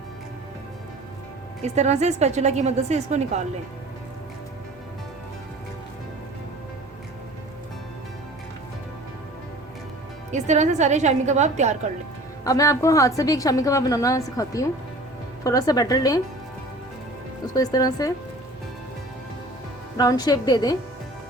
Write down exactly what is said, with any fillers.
इस तरह से स्पैचुला की मदद से इसको निकाल लें। इस तरह से सारे शामी कबाब तैयार कर लें। अब मैं आपको हाथ से भी एक शामी कबाब बनाना सिखाती हूँ। थोड़ा सा बैटर लें, उसको इस तरह से राउंड शेप दे दें